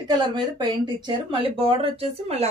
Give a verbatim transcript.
Colour మీద paint ఇచ్చారు. మళ్ళీ బార్డర్ వచ్చేసి మళ్ళీ